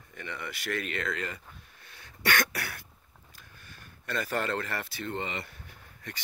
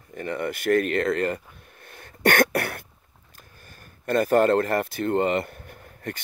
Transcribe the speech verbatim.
in a shady area. And I thought I would have to uh,